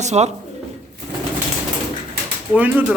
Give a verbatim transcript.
var. Oyunludur.